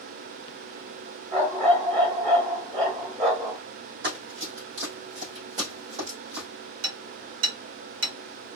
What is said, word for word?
(no speech)